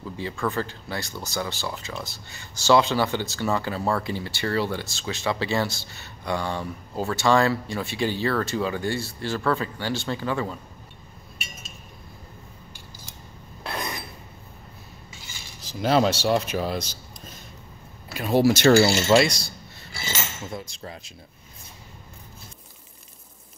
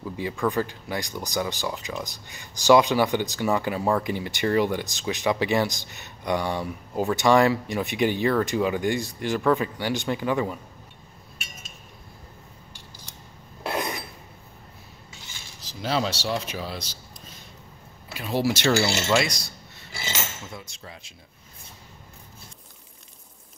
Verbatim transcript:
would be a perfect, nice little set of soft jaws. Soft enough that it's not going to mark any material that it's squished up against. Um, over time, you know, if you get a year or two out of these, these are perfect. And then just make another one. So now my soft jaws can hold material in the vise without scratching it.